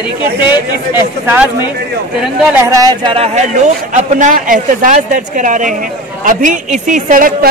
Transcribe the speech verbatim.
तरीके से इस एहतजाज में तिरंगा लहराया जा रहा है। लोग अपना एहतजाज दर्ज करा रहे हैं। अभी इसी सड़क पर